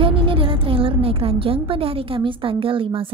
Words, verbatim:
Dan ini adalah trailer naik ranjang pada hari Kamis tanggal lima